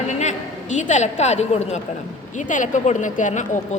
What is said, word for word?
തന്നെ ഈ തലക്ക് ആദ്യം കൊടുന്ന് വെക്കണം. ഈ തലക്ക് കൊടുന്ന് വെക്കുക പറഞ്ഞാൽ ഓപ്പോസിറ്റ്